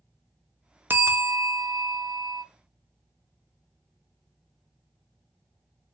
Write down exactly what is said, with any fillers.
(no speech)